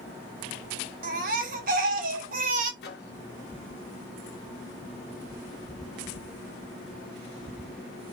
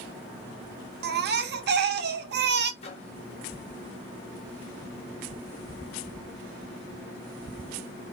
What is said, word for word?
(no speech)